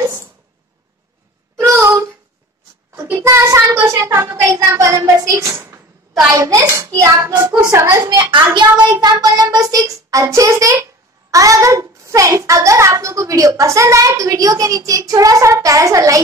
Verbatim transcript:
Prove. तो कितना आसान क्वेश्चन था हम लोग का एग्जाम्पल नंबर सिक्स। तो आई विश कि आप लोग को समझ में आ गया होगा एग्जाम्पल नंबर सिक्स अच्छे से। और अगर फ्रेंड्स अगर आप लोग को वीडियो पसंद आए तो वीडियो के नीचे एक छोटा सा प्यारा सा लाइक